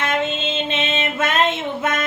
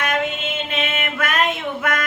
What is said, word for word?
આવીને ભાઈ ઉભા